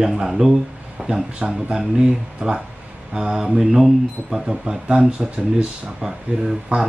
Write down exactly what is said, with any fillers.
Yang lalu yang bersangkutan ini telah uh, minum obat-obatan sejenis apa Irfar